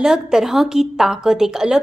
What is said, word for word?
अलग तरह की ताकत, एक अलग